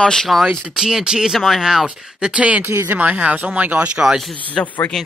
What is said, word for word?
Gosh, guys, the T N T is in my house. The T N T is in my house. Oh my gosh, guys, this is so freaking